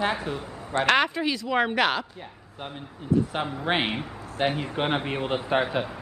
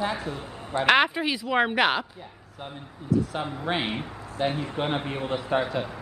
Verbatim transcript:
have to, right after he's warmed up. Yeah, some in, into some rain, then he's going to be able to start to